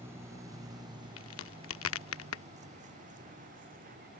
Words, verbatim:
(no speech)